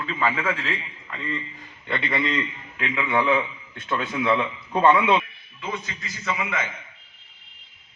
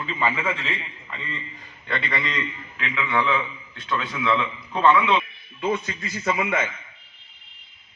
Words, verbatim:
मान्यता दिली आणि या ठिकाणी टेंडर झालं, इन्स्टॉलेशन झालं, खूप आनंद होतो. दो सिद्धीशी संबंध आहे.